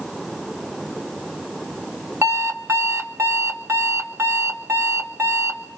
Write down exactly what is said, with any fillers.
(no speech)